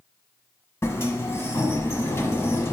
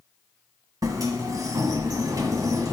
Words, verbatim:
(no speech)